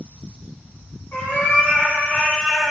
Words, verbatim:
(no speech)